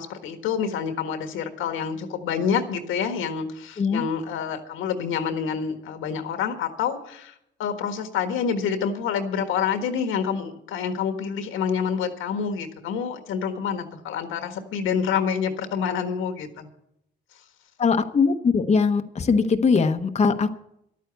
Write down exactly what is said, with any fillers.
seperti itu, misalnya kamu ada circle yang cukup banyak gitu ya, yang Iya. yang, eee, kamu lebih nyaman dengan, eee, banyak orang atau, eee, proses tadi hanya bisa ditempuh oleh beberapa orang aja nih yang kamu ka yang kamu pilih emang nyaman buat kamu gitu. Kamu cenderung ke mana tuh kalau antara sepi dan ramainya pertemananmu gitu? Kalau aku mungkin yang sedikit tuh ya, kalau ak